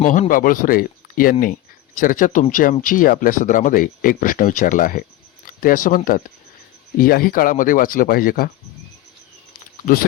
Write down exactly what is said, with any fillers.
मोहन बाबळसुरे यांनी चर्चा तुमची आमची या आपल्या सदरामध्ये एक प्रश्न विचारला आहे. ते असं म्हणतात, याही काळामध्ये वाचलं पाहिजे का? दुसरी